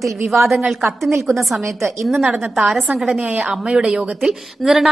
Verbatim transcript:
ത്തിൽ വിവാദങ്ങൾ കത്തിനിൽക്കുന്ന സമയത്ത് ഇന്ന് നടന്ന താരസംഘടനയായ അമ്മയുടെ യോഗത്തിൽ നിർണായക